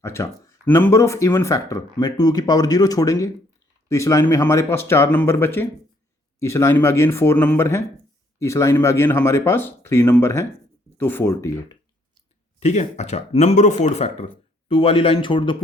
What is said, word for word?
अच्छा, number of even factor में to की पावर जीरो छोड़ेंगे तो इस लाइन में हमारे पास चार नंबर बचे, इस लाइन में अगेन फोर नंबर हैं, इस लाइन में अगेन हमारे पास थ्री नंबर हैं, तो फोर्टी एट। ठीक है। अच्छा, number of odd factor, to वाली लाइन छोड़ दो